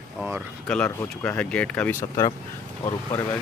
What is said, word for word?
और कलर हो चुका है गेट का भी सब तरफ। और ऊपर